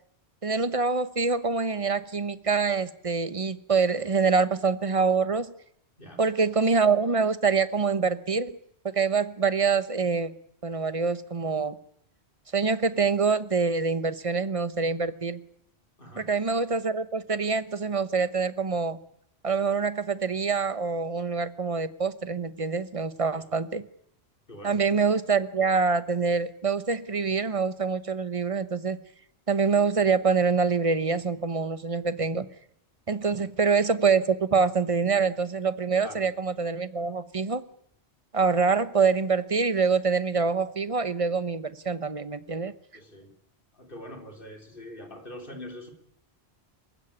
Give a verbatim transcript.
tener un trabajo fijo como ingeniera química, este, y poder generar bastantes ahorros, Ya. porque con mis ahorros me gustaría como invertir, porque hay va- varias, eh, bueno, varios como sueños que tengo de, de inversiones, me gustaría invertir, porque Ajá. a mí me gusta hacer repostería, entonces me gustaría tener como a lo mejor una cafetería o un lugar como de postres, ¿me entiendes? Me gusta bastante. Qué bueno. También me gustaría tener, me gusta escribir, me gustan mucho los libros, entonces también me gustaría poner una librería, son como unos sueños que tengo. Entonces, pero eso pues ocupa bastante dinero, entonces lo primero sería Claro. como tener mi trabajo fijo, ahorrar, poder invertir y luego tener mi trabajo fijo y luego mi inversión también, ¿me entiendes? Sí, sí. Ah, qué bueno, pues eh, sí, sí. Y aparte los sueños, eso.